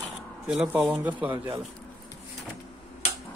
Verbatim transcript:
पहिला पावांगा फ्लावर जाला